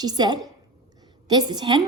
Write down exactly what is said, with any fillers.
She said, "This is Henry."